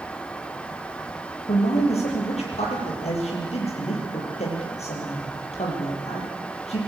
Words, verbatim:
Remind the little witch privately as she digs the leaf book delicate side. Tell me about it. She